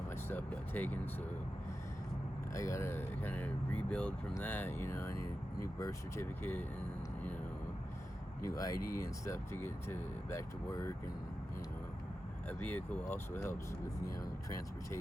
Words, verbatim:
my stuff got taken, so I gotta kind of rebuild from that. You know, I need a new birth certificate and, you know, new I D and stuff to get to back to work, and, you know, a vehicle also helps with, you know, transportation.